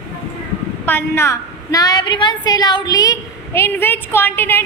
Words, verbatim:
Panna. Now everyone say loudly, in which continent